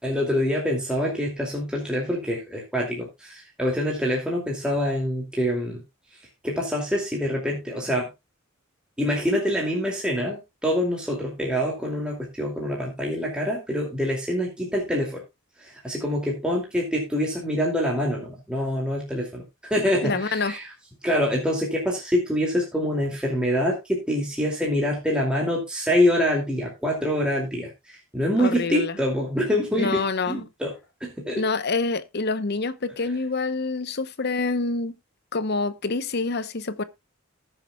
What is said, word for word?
El otro día pensaba que este asunto del teléfono, que es cuático, la cuestión del teléfono, pensaba en que, mm, ¿qué pasase si de repente, o sea, imagínate la misma escena, todos nosotros pegados con una cuestión, con una pantalla en la cara, pero de la escena quita el teléfono. Así como que pon que te estuvieses mirando la mano nomás, no, no el teléfono. La mano. Claro, entonces, ¿qué pasa si tuvieses como una enfermedad que te hiciese mirarte la mano seis horas al día, cuatro horas al día? No es muy Horrible. distinto, po, no es muy No, no. distinto. No, eh, y los niños pequeños igual sufren como crisis, así se pone.